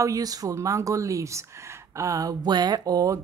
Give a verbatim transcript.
how useful mango leaves uh, were or